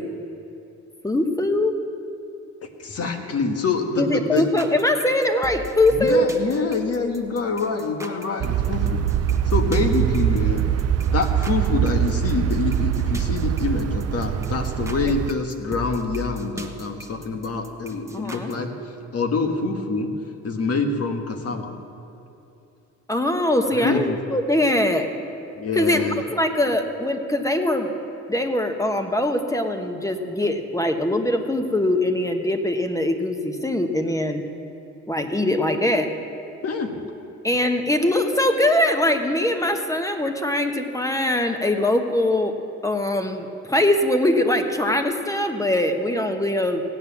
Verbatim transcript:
Foo-foo? Exactly. So the, is it foo-foo? Am I saying it right? Foo-foo? Yeah, yeah, yeah. You got it right. You got it right. It's foo-foo. So basically, uh, that foo-foo that you see, if you, if you see the image of that, that's the way this ground yam that I was talking about in uh-huh. look like. Although foo-foo is made from cassava. Oh, see, I didn't know that. Because yeah. it looks like a, because they were, they were, um, Bo was telling you just get like a little bit of foo-foo and then dip it in the egusi soup and then like eat it like that. Hmm. And it looked so good. Like me and my son were trying to find a local um, place where we could like try the stuff, but we don't live